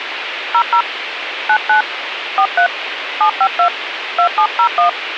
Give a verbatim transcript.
(no speech)